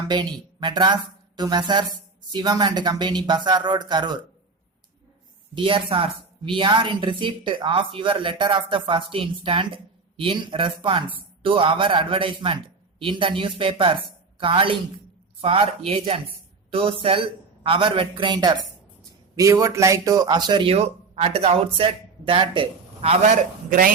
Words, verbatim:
Company, Madras, to Messrs Shivam and Company, Bazaar Road, Karur. Dear Sirs, we are in receipt of your letter of the first instant in response to our advertisement in the newspapers calling for agents to sell our wet grinders. We would like to assure you at the outset that our grind